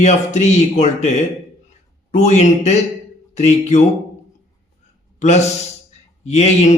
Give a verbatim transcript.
P of three equal to two into three cube plus A into